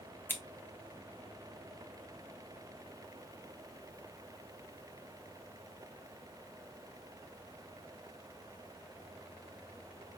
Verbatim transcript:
(no speech)